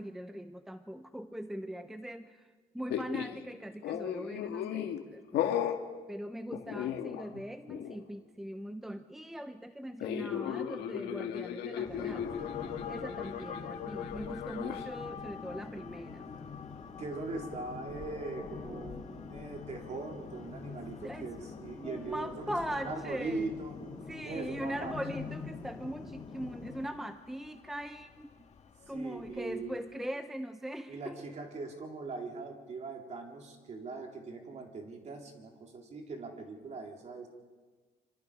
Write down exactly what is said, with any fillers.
seguir el ritmo tampoco, pues tendría que ser muy fanática y casi que solo ver esas películas. Pero me gustaba, sí, los de X-Men sí, sí, sí vi un montón. Y ahorita que mencionaba los de Guardianes de la Galaxia, esa también me gustó mucho, sobre todo la primera. Que es donde está eh, como un eh, tejón, como un animalito que es... Y, y un mapache. Sí, y un arbolito que está como chiquimo, es una matica y como sí, que después crece, no sé. Y la chica que es como la hija adoptiva de Thanos, que es la que tiene como antenitas y una cosa así, que en la película esa es